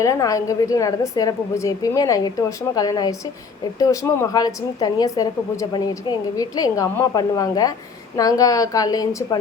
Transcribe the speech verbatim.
இதெல்லாம் நான் எங்கள் வீட்டில் நடந்த சிறப்பு பூஜை. எப்பயுமே நான் எட்டு வருஷமாக கல்யாணம் ஆயிடுச்சு, எட்டு வருஷமாக மகாலட்சுமி தனியாக சிறப்பு பூஜை பண்ணிகிட்டு இருக்கேன். எங்கள் வீட்டில் எங்கள் அம்மா பண்ணுவாங்க, நாங்கள் காலையில் எழுந்துச்சி பண்ண